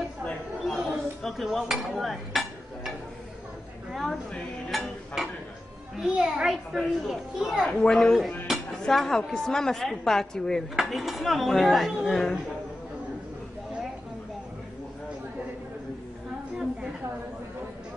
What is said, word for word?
Okay, what would you like? Here. Right for here. Here. When saha ukisimama sikupati wewe. Nikisimama unipati.